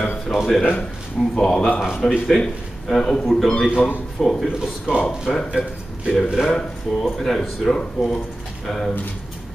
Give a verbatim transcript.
fra dere om hva det er som er viktig, og hvordan vi kan få til å skape et bedre og rausere og